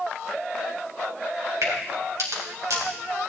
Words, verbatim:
(no speech)